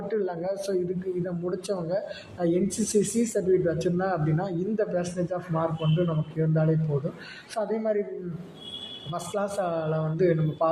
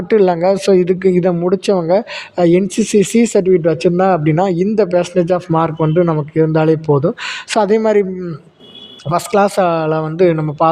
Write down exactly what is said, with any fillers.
மட்டும் இல்லைங்க. ஸோ இதுக்கு இதை முடித்தவங்க என்சிசி சி சர்டிஃபிகேட் வச்சுருந்தா அப்படின்னா இந்த பெர்சன்டேஜ் ஆஃப் மார்க் வந்து நமக்கு இருந்தாலே போதும். ஸோ அதே மாதிரி ஃபஸ்ட் கிளாஸில் வந்து நம்ம பா